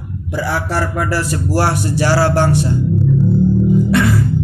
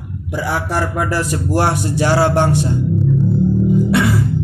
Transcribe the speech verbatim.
berakar pada sebuah sejarah bangsa.